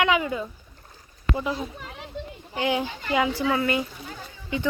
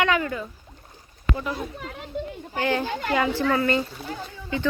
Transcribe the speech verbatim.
ना video photo ए ती आमची मम्मी तिथून